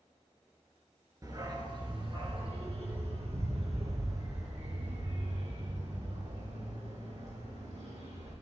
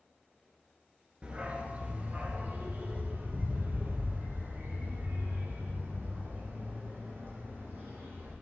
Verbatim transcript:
(no speech)